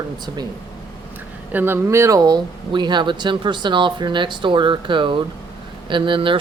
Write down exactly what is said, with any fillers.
to me. In the middle, we have a ten percent off your next order code, and then their